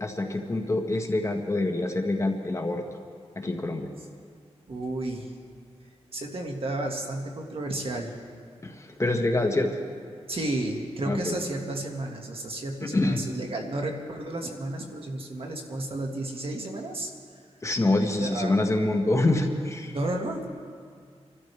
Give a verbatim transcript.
¿hasta qué punto es legal o debería ser legal el aborto aquí en Colombia? Uy, ese temita bastante controversial. Pero es legal, ¿cierto? Sí, creo que Ok. hasta ciertas semanas, hasta ciertas semanas es legal. No recuerdo las semanas, pero si no estoy mal, es como hasta las dieciséis semanas. Ush, no, O dieciséis semanas es sea, un montón. no, no, no.